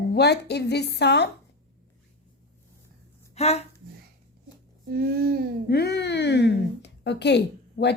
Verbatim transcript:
What is this sound? Huh? Mm. Mm. Okay. What